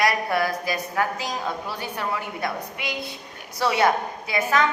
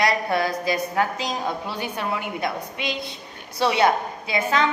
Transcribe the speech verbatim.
because there's nothing a closing ceremony without a speech. Yes. So yeah, there's some